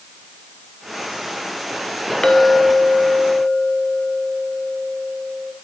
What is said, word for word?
(no speech)